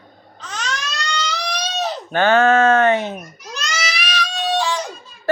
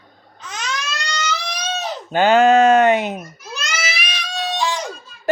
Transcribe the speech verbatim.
Nine.